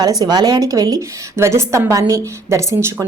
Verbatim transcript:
శివాలయానికి వెళ్ళి ధ్వజస్తంభాన్ని దర్శించుకొని